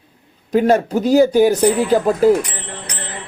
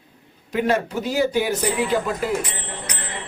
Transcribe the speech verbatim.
பின்னர் புதிய தேர் செய்விக்கப்பட்டு